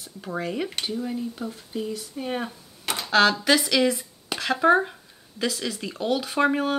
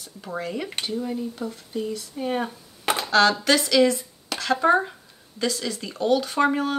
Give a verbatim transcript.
Brave. Do I need both of these? Yeah. Uh, this is Pepper. This is the old formula.